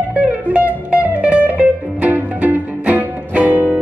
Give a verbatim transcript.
(no speech)